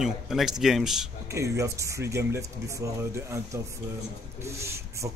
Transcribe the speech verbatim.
The next games. Okay, we have three games left before uh, the end of um, before